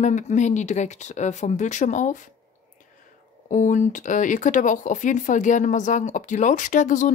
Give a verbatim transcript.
mit dem Handy direkt äh, vom Bildschirm auf. Und äh, ihr könnt aber auch auf jeden Fall gerne mal sagen, ob die Lautstärke so